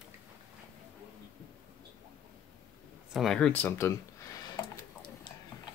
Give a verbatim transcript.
Thought I heard something.